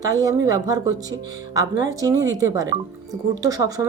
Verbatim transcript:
তাই আমি ব্যবহার করছি। আপনারা চিনি দিতে পারেন, গুড় তো সবসময়